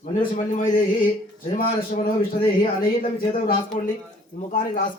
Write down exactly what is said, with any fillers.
మంజుల శివన్యమైదేహి యజమానశ్వనో విష్ణుదేహి అనేళ్ళవి చేతకు రాసుకోండి ముఖానికి రాసుకోండి